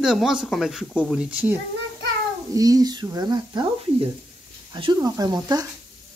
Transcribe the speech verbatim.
Mostra como é que ficou bonitinha. É Natal. Isso, é Natal, filha. Ajuda o papai a montar.